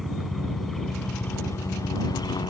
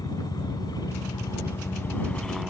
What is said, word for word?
(no speech)